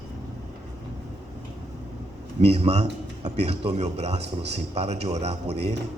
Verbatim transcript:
Minha irmã apertou meu braço e falou assim, para de orar por ele,